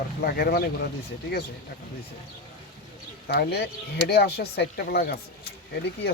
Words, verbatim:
প্লাগের মানে ঘোরা দিয়েছে, ঠিক আছে, টাকা দিয়েছে। তাহলে হেডে আসে চারটা প্লাগ আছে, হেডে কি